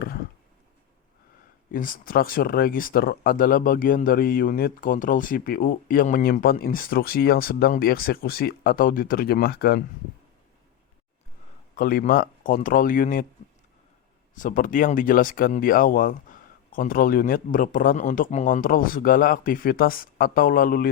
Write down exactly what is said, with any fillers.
Instruction register adalah bagian dari unit kontrol C P U yang menyimpan instruksi yang sedang dieksekusi atau diterjemahkan. Kelima, control unit. Seperti yang dijelaskan di awal, control unit berperan untuk mengontrol segala aktivitas atau lalu lintas